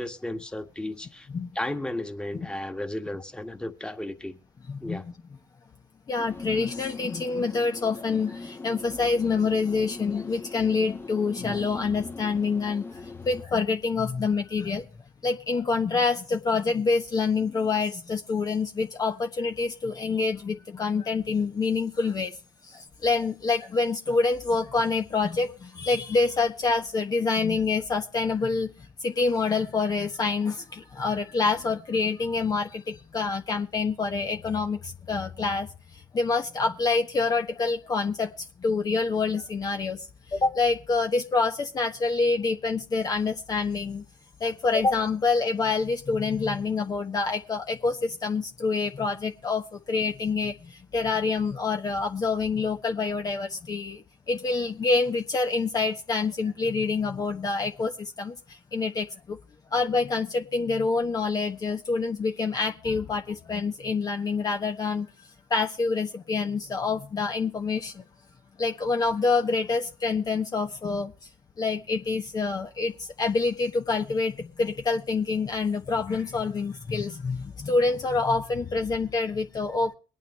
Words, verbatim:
themselves teach time management and resilience and adaptability. Yeah. Yeah, traditional teaching methods often emphasize memorization, which can lead to shallow understanding and quick forgetting of the material. Like in contrast, the project-based learning provides the students with opportunities to engage with the content in meaningful ways. Then, like when students work on a project, like they such as designing a sustainable city model for a science cl- or a class, or creating a marketing uh, campaign for a economics uh, class, they must apply theoretical concepts to real world scenarios. Like uh, this process naturally deepens their understanding. Like for example, a biology student learning about the eco- ecosystems through a project of creating a terrarium or uh, observing local biodiversity, it will gain richer insights than simply reading about the ecosystems in a textbook. Or by constructing their own knowledge, uh, students become active participants in learning rather than passive recipients of the information. Like one of the greatest strengths of uh, like it is uh, its ability to cultivate critical thinking and problem solving skills. Students are often presented with uh,